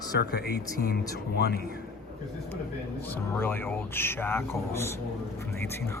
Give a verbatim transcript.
circa eighteen twenty. Some really old shackles from the eighteen